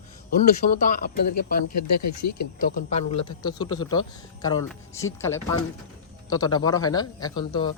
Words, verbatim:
অন্য সময় তো আপনাদেরকে পান ক্ষেত দেখাইছি, কিন্তু তখন পানগুলো থাকতো ছোটো ছোটো, কারণ শীতকালে পান ততটা বড় হয় না। এখন তো